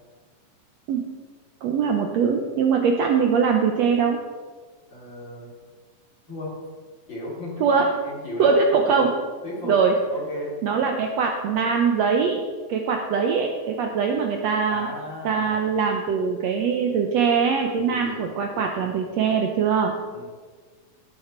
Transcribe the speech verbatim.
Ừm, cũng là một thứ, nhưng mà cái chăn mình có làm từ tre đâu. Ờ, thua, chịu, Thua. em chịu Thua đó. thuyết phục không? Thuyết phục, Rồi, ok. nó là cái quạt nan giấy, cái quạt giấy ấy, cái quạt giấy mà người ta ta À, làm từ cái từ tre ấy, cái nan của quạt quạt làm từ tre, được chưa? ừ.